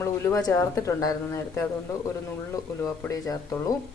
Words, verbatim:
നമ്മൾ ഉലുവ ചേർത്തിട്ടുണ്ടായിരുന്നു നേരത്തെ, അതുകൊണ്ട് ഒരു നുള്ളു ഉലുവപ്പൊടിയെ ചേർത്തുള്ളൂ.